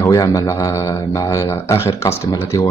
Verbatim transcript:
هو يعمل مع اخر كاستمر التي هو